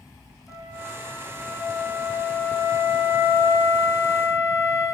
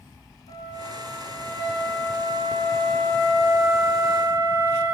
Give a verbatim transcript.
(no speech)